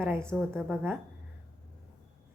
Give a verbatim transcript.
करायचं होतं बघा.